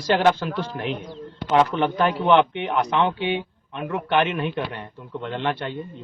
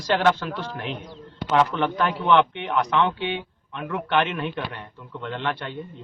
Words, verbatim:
से अगर आप संतुष्ट नहीं हैं और आपको लगता है कि वो आपके आशाओं के अनुरूप कार्य नहीं कर रहे हैं तो उनको बदलना चाहिए।